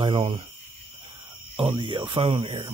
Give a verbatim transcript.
on on the uh, phone here.